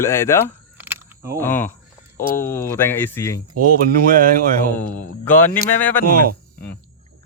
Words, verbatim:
Lại đó. Oh. Oh, tengok isi ni. Oh, penuh eh tengok eh. Oh, gon ni memang penuh.